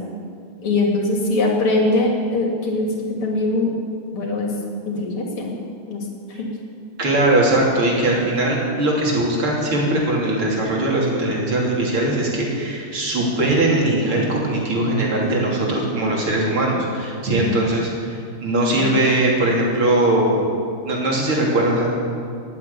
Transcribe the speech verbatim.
Y entonces sí aprende, eh, quiere decir que también, bueno, es inteligencia, no sé. Claro, exacto, y que al final lo que se busca siempre con el desarrollo de las inteligencias artificiales es que superen el nivel cognitivo general de nosotros como los seres humanos, ¿sí? Entonces, no sirve, por ejemplo, no, no sé si recuerda